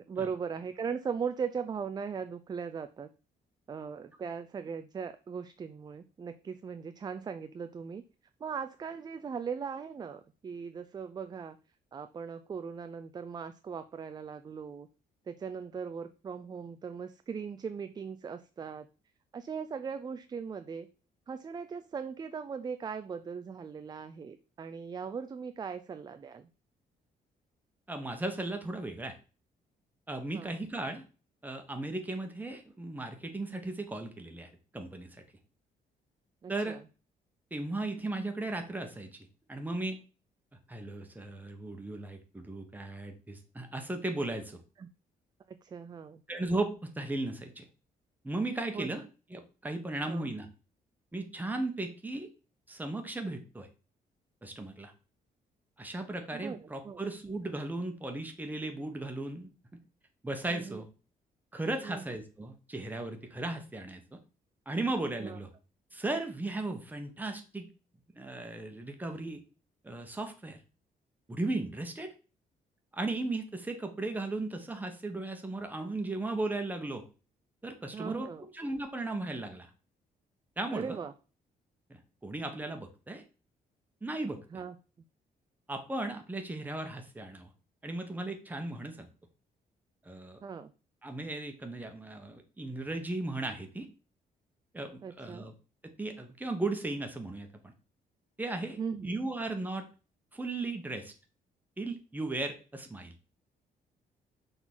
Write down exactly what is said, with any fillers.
हं. बरोबर आहे. कारण समोरच्याच्या भावना ह्या दुखल्या जातात. अ, त्या सगळ्याच्या गोष्टींमुळे. नक्कीच म्हणजे छान सांगितलं तुम्ही. मग आजकाल जे झालेलं आहे ना, की जसं बघा आपण कोरोनानंतर मास्क वापरायला लागलो. त्याच्यानंतर वर्क फ्रॉम होम तर मग स्क्रीनचे मीटिंग्स असतात. अशा या सगळ्या गोष्टींमध्ये हसण्याच्या संकेतामध्ये काय बदल झालेला आहे आणि यावर तुम्ही काय सल्ला द्याल? अ, माझा सल्ला थोडा वेगळा आहे. अ, मी काही हां. काळ अ, अमेरिकेमध्ये मार्केटिंगसाठीचे कॉल केलेले आहेत कंपनीसाठी. तर अच्छा. तेव्हा इथे माझ्याकडे रात्र असायची आणि मग मी "hello sir, would you like to do that, this" असं ते बोलायचो. अच्छा. हां. कारण झोप झालेली नसायची. मग मी काय हो केलं, ना. की काही परिणाम हां. होईना. मी छानपैकी समक्ष भेटतोय कस्टमरला. अशा प्रकारे बरं. प्रॉपर हो. सूट घालून, पॉलिश केलेले बूट घालून हं, बसायचो. हं. खरंच हं, हं. हसायचो. चेहऱ्यावरती खरं हास्य आणायचो आणि मग बोलायला हां, लागलो. हां. "Sir, we have a fantastic a, recovery a, software. Would you be interested?" आणि मी तसे कपडे घालून, तसं हास्य डोळ्यासमोर आणून जेव्हा बोलायला लागलो, तर हां, कस्टमरवर हां. खूप चांगला परिणाम व्हायला लागला. अरे त्यामुळं वाह! कोणी आपल्याला बघतंय? नाही बघतंय. हां. आपण आपल्या चेहऱ्यावर हास्य आणावं आणि मग तुम्हाला एक छान म्हण सांगतो. अ, हां. अमेरिकन म्हणजे अ, इंग्रजी म्हण आहे ती. अ, अच्छा. अ, ती किंवा गुड सेयिंग असं म्हणूयात आपण. ते आहे, हं, हं. "You R not fully dressed till you wear a smile."